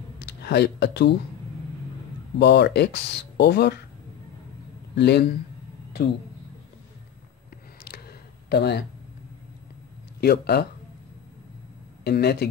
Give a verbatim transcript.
هيبقى تو بار اكس اوفر لين تو. تمام، يبقى الناتج